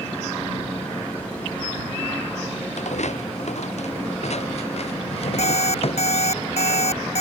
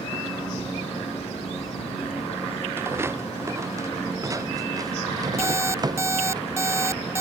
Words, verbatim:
(no speech)